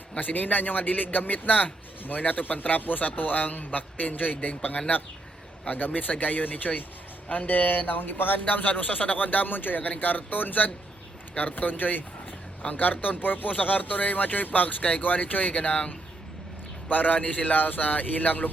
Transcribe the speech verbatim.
nga sinina nyo nga dili gamit na. Mo na to pantrapo sa to ang baktin Choy ding panganak. Uh, gamit sa gayon ni Choy. And then akong gipangandam sa usa sa dakong damon Choy ang kaning karton sad. Karton Choy. Ang karton purpose sa karton ay mga Choy packs kay kuha ni Choy kanang para ni sila sa ilang